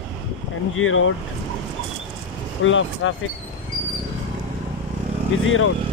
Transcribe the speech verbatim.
M G road, full of traffic, busy road.